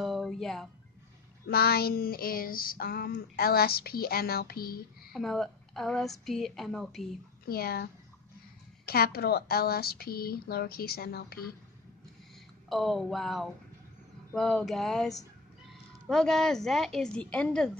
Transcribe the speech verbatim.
So yeah. Mine is um L S P M L P. M L L S P M L P. Yeah. Capital L S P, lowercase M L P. Oh wow. Well guys. Well guys, that is the end of